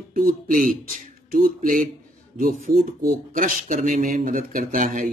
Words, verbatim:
Tooth plate, tooth plate जो food को crush करने में मदद करता है।